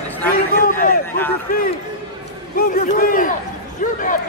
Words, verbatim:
It's not going to get that. Move your feet. Move your feet.